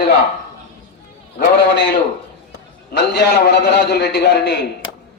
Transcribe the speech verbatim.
గౌరవనీయులు నంద్యాల వరదరాజుల రెడ్డి గారిని